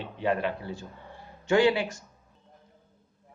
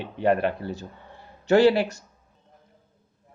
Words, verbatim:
યાદ રાખી લેજો. જોઈએ નેક્સ્ટ.